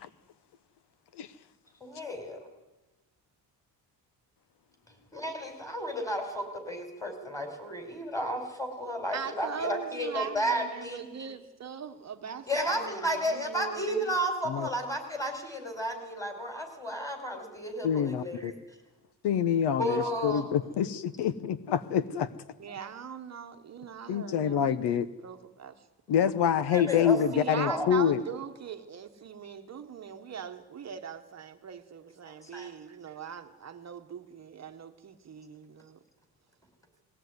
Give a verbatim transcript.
Yeah. Man, Lisa, I'm really not a fuck the base person, like for real. Even though I don't fuck with her, like I, I feel like he ain't gonna die me. Good stuff about yeah, if I feel like that, if I even though I don't fuck with her, like if I feel like she ain't desire me, like bro, I swear I probably still help her. She ain't on that shit. Yeah, I don't know. You know, I he ain't like that. That's why I hate they even got into it. Dookie and see me and Dookie and we are we ate out the same place at the same bed. You know, I I know Dookie, I know Kiki, you know.